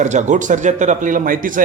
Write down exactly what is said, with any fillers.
सर्जा घोट सर्जात तर आपल्याला माहितीच आहे